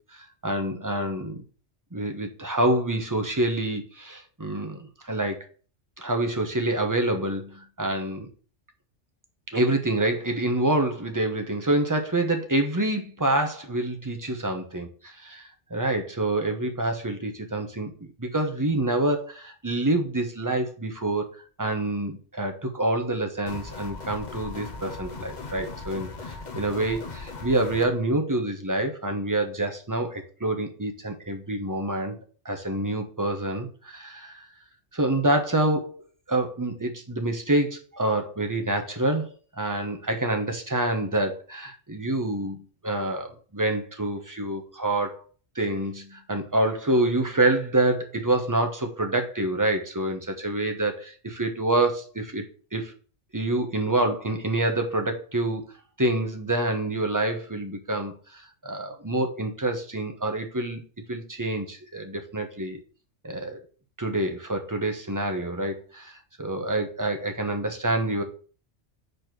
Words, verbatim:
and and with, with how we socially mm, like how we socially available and everything, right? It involves with everything, so in such way that every past will teach you something, right? So every past will teach you something because we never lived this life before and uh, took all the lessons and come to this present life, right? So in in a way, we are we are new to this life and we are just now exploring each and every moment as a new person. So that's how uh, mm, it's the mistakes are very natural, and I can understand that you uh, went through few hard things, and also you felt that it was not so productive, right? So in such a way that if it was, if it if you involved in any other productive things, then your life will become uh, more interesting, or it will it will change uh, definitely. Uh, Today, for today's scenario, right? So i i, I can understand you.